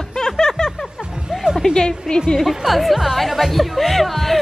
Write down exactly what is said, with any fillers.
Okay, free. Of course lah, nak bagi you.